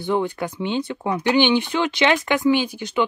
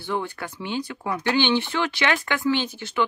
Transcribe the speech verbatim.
реализовывать косметику. Вернее, не все, часть косметики, что